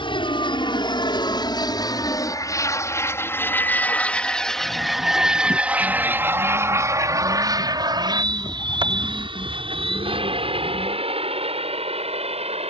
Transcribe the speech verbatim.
(no speech)